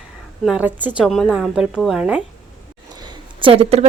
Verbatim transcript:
നിറച്ച് ചുമന്ന ആമ്പൽപ്പൂവാണ്. ചരിത്ര